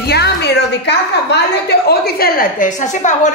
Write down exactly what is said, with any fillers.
Για μυρωδικά θα βάλετε ό,τι θέλετε. Σας είπα εγώ